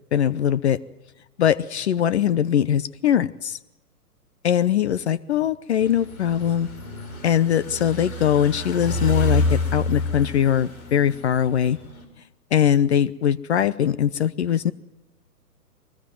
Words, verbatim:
been a little bit, but she wanted him to meet his parents. And he was like, "Oh, okay, no problem." And the, so they go, and she lives more like it out in the country or very far away. And they was driving, and so he was